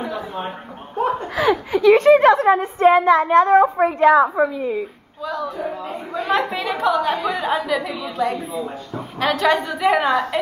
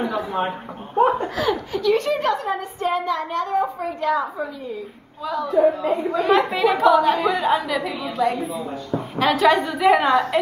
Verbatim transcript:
YouTube doesn't understand that. Now they're all freaked out from you. Well, when my feet are cold, I put it under people's legs and I try to do it down.